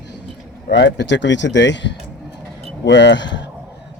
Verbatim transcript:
right? Particularly today, where